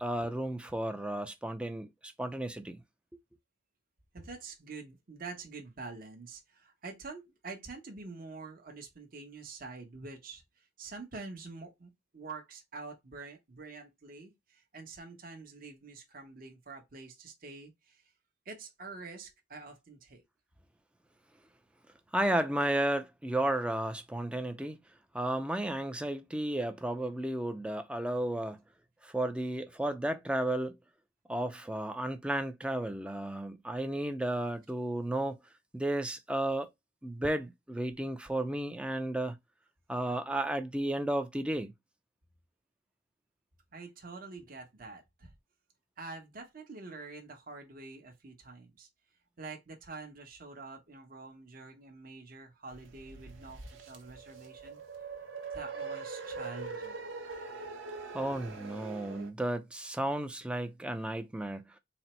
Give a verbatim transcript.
uh, room for uh, spontan- spontaneity. That's good. That's a good balance. I tend I tend to be more on the spontaneous side, which sometimes mo- works out bri- brilliantly, and sometimes leave me scrambling for a place to stay. It's a risk I often take. I admire your uh, spontaneity. Uh, my anxiety uh, probably would uh, allow uh, for the for that travel of uh, unplanned travel. Uh, I need uh, to know there's a bed waiting for me and uh, uh, at the end of the day. I totally get that. I've definitely learned the hard way a few times. Like the times I showed up in Rome during a major holiday with no hotel reservation. That was challenging. Oh no, that sounds like a nightmare.